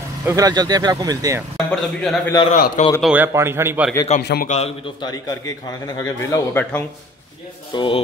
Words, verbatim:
तो फिलहाल चलते हैं, फिर आपको मिलते हैं। पर अभी जो है ना फिलहाल रात का वक्त हो गया, पानी शानी भर के कम शम मुका के भी तो इफ्तारी करके खाना खाना खा के वेला हुआ बैठा हूँ। तो